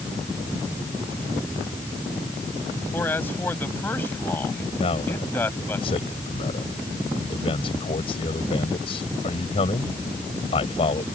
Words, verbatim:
For as for the first wrong, now, it doth but... Say, madam, the Vents and Courts, the other bandits, are you coming? I followed